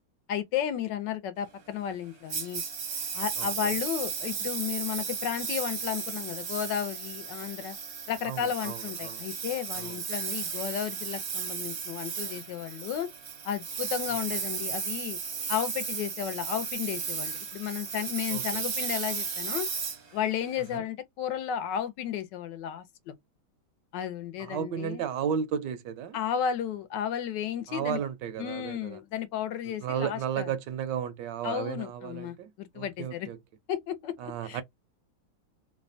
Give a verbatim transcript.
అయితే మీరన్నారు కదా! పక్కన వాళ్ళ ఇంట్లో అని. ఆహ్, ఆహ్, ఓకే. వాళ్ళు ఇప్పుడు మీరు మనకి ప్రాంతీయ వంటలనుకున్నాం గదా! గోదావరి, ఆంధ్ర రకరకాల అవును. అవును. వంటలుంటాయి. అవును. అయితే వాళ్ళ అవును. ఇంట్లో అండి గోదావరి జిల్లాకు సంబంధించిన వంటలు జేసేవాళ్ళు అద్భుతంగా హ్మ్. ఉండేదండి. అవి ఆవు పెట్టి జేసేవాళ్ళు. ఆవు పిండేసేవాళ్ళు. ఇప్పుడు మనం శన్ నేను ఓకే. శనగపిండి ఎలా జెప్పానో, వాళ్ళేం ఆహా! జేసేవాళ్ళంటే కూరల్లో ఆవు పిండేసేవాళ్ళు లాస్ట్‌లో. ఆవు అదుండేదండి. పిండంటే ఆవులతో చేసేదా? ఆవాలు, ఆవాలు వేయించి దాన్ని ఆవాలుంటాయి గదా! అదే హ్మ్. కదా! దాన్ని పౌడర్ జేసి నల్ల లాస్ట్‌లో నల్లగా చిన్నగా ఉంటాయి. ఆవ అవేనా అవును. అమ్మ! ఆవాలంటే? ఓకే. గుర్తుపట్టేసారు. ఓకే. ఓకే. ఆ!